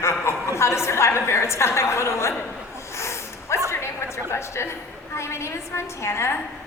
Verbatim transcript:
How to survive a bear attack, one oh one. What's your name? What's your question? Hi, my name is Montana.